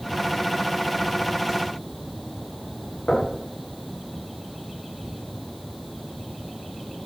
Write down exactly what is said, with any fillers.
(no speech)